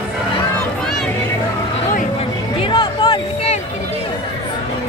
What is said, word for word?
Uy, Giro, Paul, Miguel,